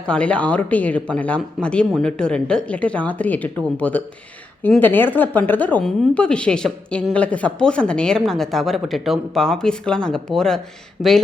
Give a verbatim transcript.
காலையில் ஆறு டு ஏழு பண்ணலாம், மதியம் ஒன்று டு ரெண்டு, இல்லாட்டி ராத்திரி எட்டு டு ஒம்பது. இந்த நேரத்தில் பண்ணுறது ரொம்ப விசேஷம். எங்களுக்கு சப்போஸ் அந்த நேரம் நாங்கள் தவற விட்டுட்டோம், இப்போ ஆஃபீஸ்க்கெலாம் நாங்கள் போகிற வேலை